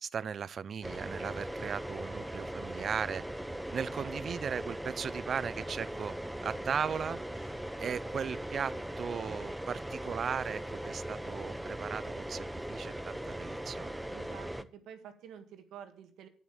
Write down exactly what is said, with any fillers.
sta nella famiglia, nell'aver creato un nucleo familiare, nel condividere quel pezzo di pane che c'è, ecco, a tavola e quel piatto particolare che t'è stato preparato con sacrificio e tanta dedizione. Esatto. E poi infatti non ti ricordi il tele